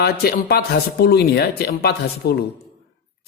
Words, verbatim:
C empat H sepuluh ini ya, C empat H sepuluh.